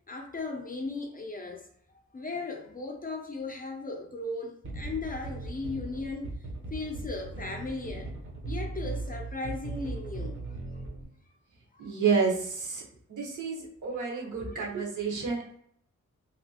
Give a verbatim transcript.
after many years, where both of you have grown and the reunion feels familiar yet surprisingly new. Yes, this is a very good conversation